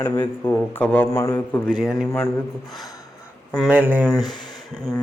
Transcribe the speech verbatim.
ಮಾಡಬೇಕು, ಕಬಾಬ್ ಮಾಡಬೇಕು, ಬಿರಿಯಾನಿ ಮಾಡಬೇಕು, ಆಮೇಲೆ